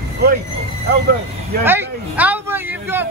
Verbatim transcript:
Lee, Albert, hey, Albert, you've got